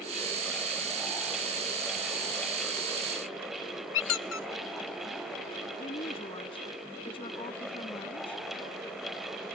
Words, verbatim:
George, did you have all taken notes?